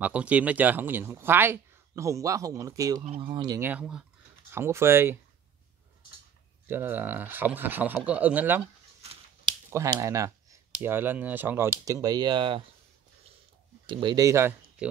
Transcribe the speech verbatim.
Mà con chim nó chơi không có nhìn không khoái, nó hung quá hung mà nó kêu không, không nhìn nghe không không có phê, cho nên là không không không có ưng anh lắm. Có hàng này nè, giờ lên soạn đồ chuẩn bị uh, chuẩn bị đi thôi.